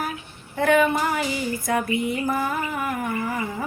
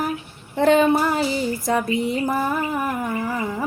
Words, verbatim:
रमाईचा Bhima